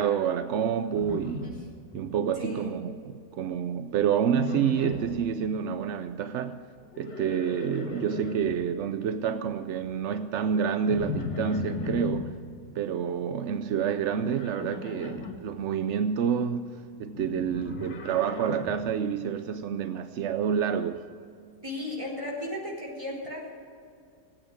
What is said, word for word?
a la compu y, y un poco así Sí, como, como, pero aún así este sigue siendo una buena ventaja. Este, yo sé que donde tú estás como que no es tan grande las distancias, creo, pero en ciudades grandes la verdad que los movimientos este, del, del trabajo a la casa y viceversa son demasiado largos. sí, el tra- fíjate que aquí el tráfico